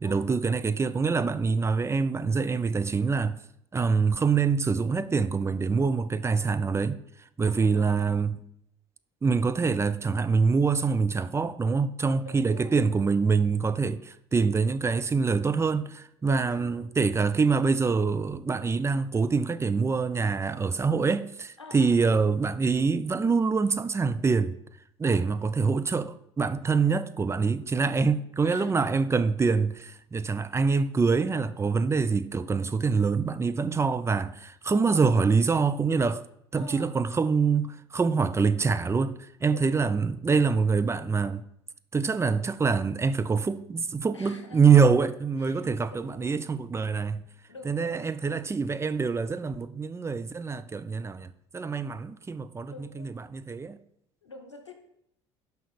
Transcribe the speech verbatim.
để đầu tư cái này cái kia. Có nghĩa là bạn ý nói với em, bạn dạy em về tài chính là um, không nên sử dụng hết tiền của mình để mua một cái tài sản nào đấy, bởi vì là mình có thể là chẳng hạn mình mua xong rồi mình trả góp đúng không, trong khi đấy cái tiền của mình mình có thể tìm thấy những cái sinh lời tốt hơn. Và kể cả khi mà bây giờ bạn ý đang cố tìm cách để mua nhà ở xã hội ấy, thì ờ, bạn ý vẫn luôn luôn sẵn sàng tiền để mà có thể hỗ trợ bạn thân nhất của bạn ý, chính là em. Có nghĩa lúc nào em cần tiền, chẳng hạn anh em cưới hay là có vấn đề gì kiểu cần số tiền lớn, bạn ấy vẫn cho, và không bao giờ hỏi lý do, cũng như là thậm chí là còn không không hỏi cả lịch trả luôn. Em thấy là đây là một người bạn mà thực chất là chắc là em phải có phúc phúc đức nhiều ấy mới có thể gặp được bạn ấy ở trong cuộc đời này. Thế nên em thấy là chị và em đều là rất là một những người rất là kiểu như thế nào nhỉ, rất là may mắn khi mà có được những cái người bạn như thế ấy. Đúng, rất thích.